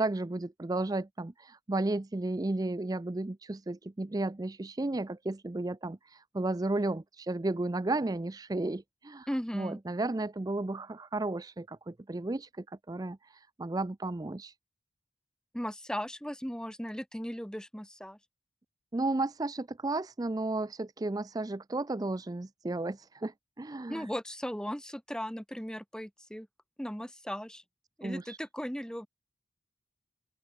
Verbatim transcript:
также будет продолжать там болеть или или я буду чувствовать какие-то неприятные ощущения, как если бы я там была за рулем. Сейчас бегаю ногами, а не шеей. Мгм. Вот, наверное, это было бы хо хорошей какой-то привычкой, которая могла бы помочь. Массаж, возможно, или ты не любишь массаж? Ну, массаж- это классно, но все-таки массаж же кто-то должен сделать. Ну вот в салон с утра, например, пойти к на массаж. Или ты Слуш такой не люб